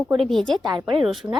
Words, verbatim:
করে ভেজে তারপরে রসুন